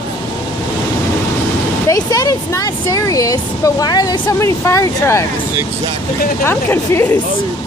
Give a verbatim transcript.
They said it's not serious, but why are there so many fire trucks? Exactly. I'm confused.